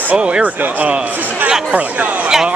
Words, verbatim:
Oh, Erica. Uh, yeah. Harlan. Yeah. Uh,